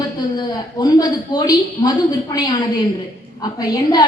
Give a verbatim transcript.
ஒன்பது கோடி மது விற்பனையானது என்று. அப்ப எந்த